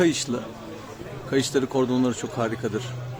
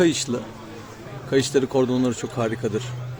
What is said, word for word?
Kayışlı. Kayışları, kordonları çok harikadır.